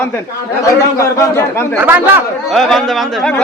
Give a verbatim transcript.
বান্ধেন বান্ধ বান্ধ বান্ধ